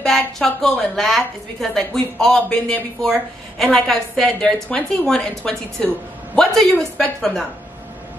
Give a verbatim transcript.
back, chuckle, and laugh is because like we've all been there before. And like I've said, they're twenty-one and twenty-two. What do you expect from them?